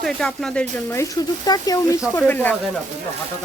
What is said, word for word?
তো এটা আপনাদের জন্য, এই সুযোগটা কেউ মিস করবেন না।